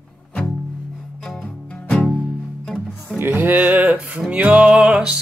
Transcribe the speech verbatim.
You hid from your